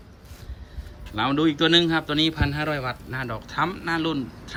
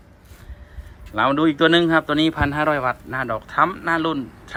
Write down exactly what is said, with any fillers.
เรามาดูอีกตัวหนึ่งครับตัวนี้พันห้าร้อยวัตต์หน้าดอกทรัมป์หน้ารุ่น